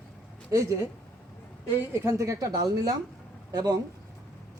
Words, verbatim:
এই যে এই এখান থেকে একটা ডাল নিলাম এবং